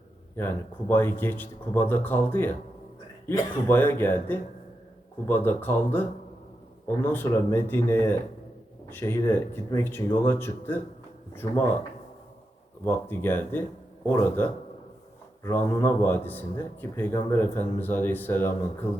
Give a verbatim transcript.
Yani Kuba'yı geçti. Kuba'da kaldı ya. İlk Kuba'ya geldi. Kuba'da kaldı. Ondan sonra Medine'ye, şehire gitmek için yola çıktı. Cuma vakti geldi. Orada Ranuna Vadisi'nde ki Peygamber Efendimiz Aleyhisselam'ın kıldığı